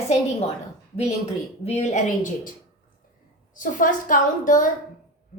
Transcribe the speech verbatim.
ascending order. We'll increase, we will arrange it. So first count the